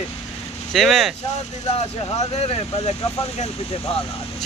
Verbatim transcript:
सेवे शादी लाश हाजिर है पहले कफन के पीछे भाला